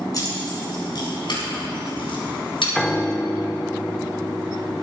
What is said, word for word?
(no speech)